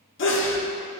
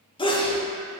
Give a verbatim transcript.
(no speech)